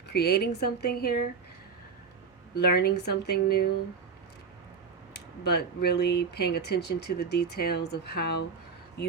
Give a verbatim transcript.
creating something here, learning something new, but really paying attention to the details of how you